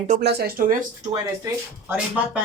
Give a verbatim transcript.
two plus H two gives to N H three और एक बात